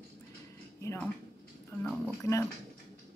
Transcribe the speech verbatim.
You know, I'm not looking at